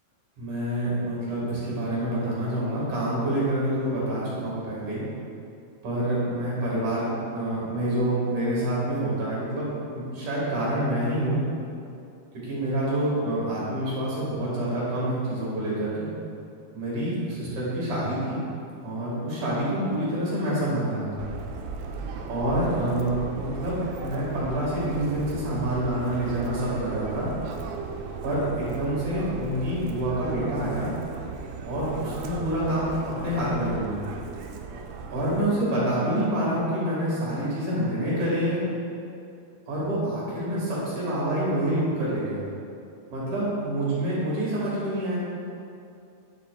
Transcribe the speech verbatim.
मैं मतलब इसके बारे में बताना चाहूँगा। काम को लेकर मैं तुम्हें बता चुका हूँ पहले ही, पर मैं परिवार अ, में जो मेरे साथ में होता है मतलब शायद कारण मैं ही हूँ, क्योंकि मेरा जो अ, आत्मविश्वास है बहुत ज़्यादा कम है चीज़ों को लेकर के। मेरी सिस्टर की शादी थी और उस शादी को पूरी तरह से मैं सँभाल रहा था और अ, मतलब मैं पंद्रह से बीस दिन से सामान लाना, ले जाना सब कर रहा था। पर एकदम से उनकी बुआ का बेटा आया और उसने पूरा काम अपने हाथ में ले लिया और मैं उसे बता भी नहीं पा रहा हूँ कि मैंने सारी चीज़ें मैंने करी है और वो आखिर में सबसे वाहवाही वही लूट कर ले गया। मतलब मुझ में मुझे ही समझ में नहीं आया